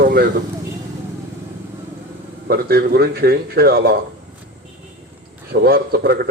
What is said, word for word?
లేదు. మరి దీని గురించి ఏం చేయాలా? సువార్త ప్రకటన